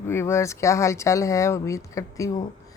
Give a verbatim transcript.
Viewers, क्या हाल चाल है। उम्मीद करती हूँ